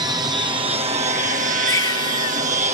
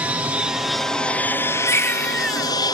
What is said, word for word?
(no speech)